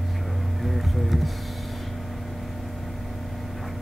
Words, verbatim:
interface.